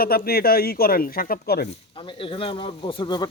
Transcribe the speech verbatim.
আপনি এটা ই করেন, সাক্ষাৎ করেন। আমি এখানে আমার বসের ব্যাপার